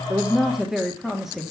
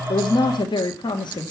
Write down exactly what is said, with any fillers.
It was not a very promising